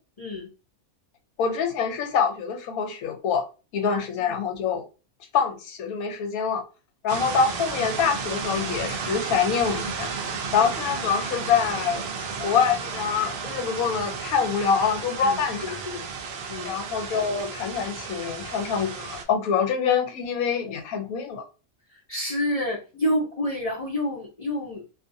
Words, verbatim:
嗯。我之前是小学的时候学过一段时间，然后就放弃了，就没时间了。然后到后面大学的时候也拾起来念了一下，然后现在主要是在国外这边日子过得太无聊了，都不知道干啥，然后就弹弹琴、唱唱歌。哦，主要这边 K T V 也太贵了。是，又贵，然后又又